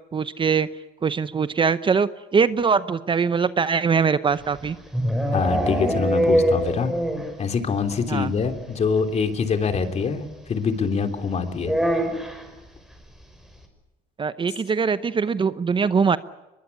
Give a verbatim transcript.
पूछ के क्वेश्चंस पूछ के चलो एक दो और पूछते हैं, अभी मतलब टाइम है मेरे पास काफी। हाँ ठीक है, चलो मैं पूछता हूँ फिर। हाँ, ऐसी कौन सी चीज़ हाँ, है जो एक ही जगह रहती है फिर भी दुनिया घूम आती है? अ, एक ही जगह रहती फिर भी दु, दुनिया घूम आती।